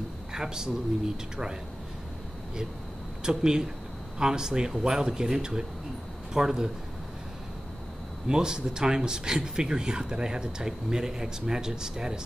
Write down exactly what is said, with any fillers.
absolutely need to try it. It took me, honestly, a while to get into it. Part of the, most of the time was spent figuring out that I had to type MetaX Magit status